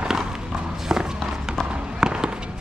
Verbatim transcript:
(no speech)